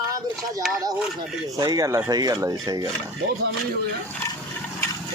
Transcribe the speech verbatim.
ਆ ਬਿਰਖਾ ਜ਼ਿਆਦਾ ਹੋਰ ਛੱਡ ਗਏ। ਸਹੀ ਗੱਲ ਆ, ਸਹੀ ਗੱਲ ਆ ਜੀ, ਸਹੀ ਗੱਲ ਆ। ਬਹੁਤ ਸਾਨੂੰ ਹੀ ਹੋਇਆ।